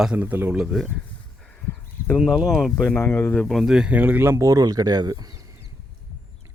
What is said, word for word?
ஆசனத்தில் உள்ளது. இருந்தாலும் இப்போ நாங்கள் இப்போ வந்து எங்களுக்கெல்லாம் போர்வெல் கிடையாது.